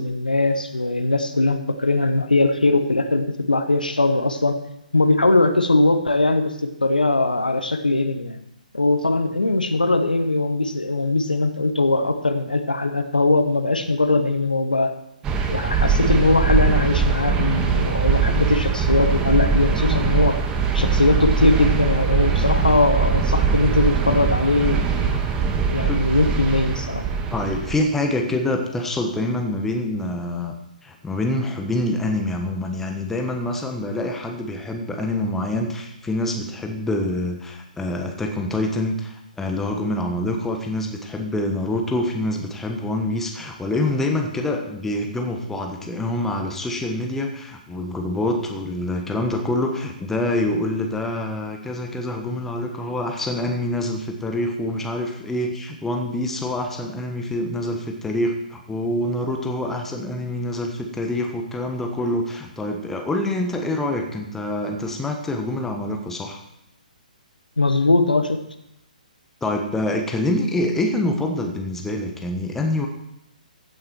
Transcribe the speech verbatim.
الناس، والناس كلها مفكرينها ان هي الخير، وفي الاخر بتطلع هي الشر اصلا. هما بيحاولوا يعكسوا الواقع يعني، بس بطريقه على شكل انمي يعني. وطبعا الانمي مش مجرد انمي، ون بيس ون بيس زي ما انت قلت هو اكتر من ألف حلقه، فهو ما بقاش مجرد انمي، هو بقى يعني حسيت ان هو حاجه انا عايش معاها، وحبيت الشخصيات ومعلق بيها، خصوصا ان هو شخصياته كتير جدا يعني. بصراحه انصحك ان انت تتفرج عليه يعني مليون في المية الصراحه. طيب في حاجة كده بتحصل دايما ما بين آه، ما بين محبين الأنمي عموما، يعني دايما مثلا بلاقي حد بيحب أنمي معين. في ناس بتحب أتاك اون تايتن اللي هو هجوم العمالقة، في ناس بتحب ناروتو، في ناس بتحب وان بيس، والاقيهم دايما كده بيهجموا في بعض. تلاقيهم على السوشيال ميديا والجروبات والكلام ده كله، ده يقول لده كذا كذا، هجوم العمالقة هو أحسن أنمي نزل في التاريخ ومش عارف إيه، وان بيس هو أحسن أنمي في نزل في التاريخ، وناروتو هو أحسن أنمي نزل في التاريخ، والكلام ده كله. طيب قول لي أنت إيه رأيك؟ أنت أنت سمعت هجوم العمالقة صح؟ مظبوط، اه شفت. طيب كلمني إيه إيه المفضل بالنسبة لك؟ يعني أنهي